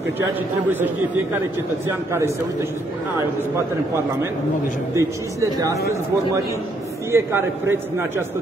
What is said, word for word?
Că ceea ce trebuie să știe fiecare cetățean care se uită și spune a, e o dezbatere în Parlament, deciziile de astăzi vor mări fiecare preț din această